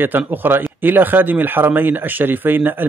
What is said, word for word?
أخرى إلى خادم الحرمين الشريفين